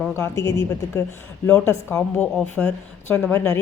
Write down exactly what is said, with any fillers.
கார்த்திகை தீபத்துக்கு lotus combo offer. So இந்த மாதிரி நிறைய